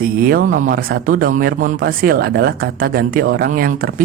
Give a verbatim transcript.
Pasil nomor satu, domir munfasil adalah kata ganti orang yang terpisah.